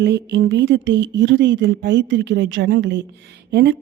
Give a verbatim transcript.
என் வேதத்தை இருதயத்தில் பதித்திருக்கிற ஜனங்களே, எனக்கு